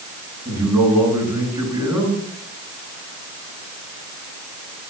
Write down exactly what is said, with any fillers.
You no longer drink your beer?